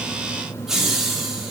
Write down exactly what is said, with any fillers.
(no speech)